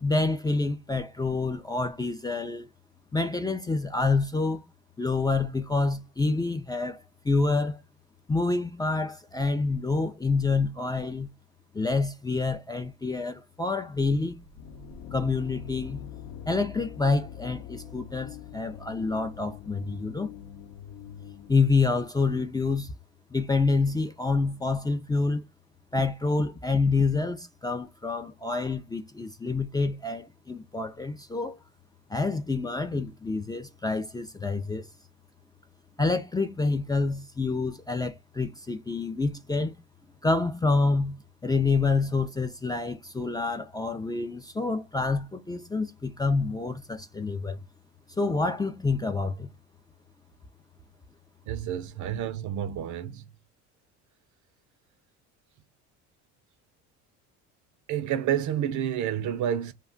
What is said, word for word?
than filling petrol or diesel. Maintenance is also lower because E V have fewer moving parts and no engine oil, less wear and tear for daily commuting. Electric bike and scooters have a lot of money, you know. E V also reduce dependency on fossil fuel. Petrol and diesels come from oil which is limited and important. So as demand increases, prices rises. Electric vehicles use electricity which can come from renewable sources like solar or wind. So transportations become more sustainable. So what do you think about it? Yes, yes, I have some more points. A comparison between electric bikes